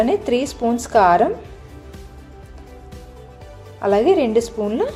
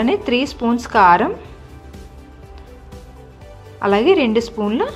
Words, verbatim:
అలానే three spoons కారం, అలాగే రెండు స్పూన్ల